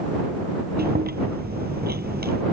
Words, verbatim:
(no speech)